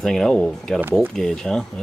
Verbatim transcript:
Thinking, oh, got a bolt gauge, huh?